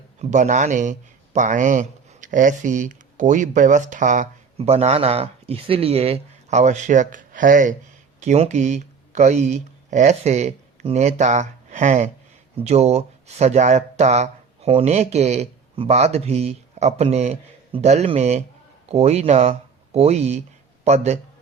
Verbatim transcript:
बनाने पाएं। ऐसी कोई व्यवस्था बनाना इसलिए आवश्यक है क्योंकि कई ऐसे नेता हैं जो सजायाफ्ता होने के बाद भी अपने दल में कोई न कोई पद